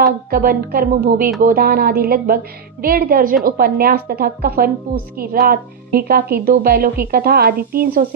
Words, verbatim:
गबन, कर्मभूमि, गोदान आदि लगभग डेढ़ दर्जन उपन्यास तथा कफन, पूस की रात, भिका की दो बैलों की कथा आदि तीन सौ से